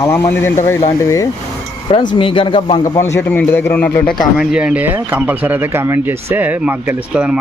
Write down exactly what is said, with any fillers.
చాలా మంది తింటారు ఇలాంటివి. ఫ్రెండ్స్ మీకు కనుక బంక పనుల చెట్టు మీ ఇంటి దగ్గర ఉన్నట్లుంటే కామెంట్ చేయండి, కంపల్సరీ అయితే కామెంట్ చేస్తే మాకు తెలుస్తుంది అన్నమాట.